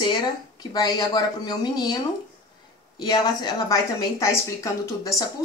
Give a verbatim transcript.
Pulseira que vai agora pro meu menino. E ela, ela vai também estar tá explicando tudo dessa pulseira.